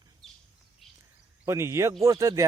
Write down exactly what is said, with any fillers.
पण एक गोष्ट ध्यान